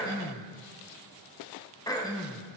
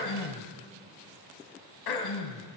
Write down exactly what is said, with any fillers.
(no speech)